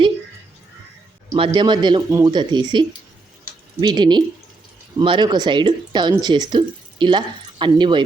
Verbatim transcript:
మధ్య మధ్యలో మూత తీసి వీటిని మరొక సైడు టర్న్ చేస్తూ ఇలా అన్ని వైపు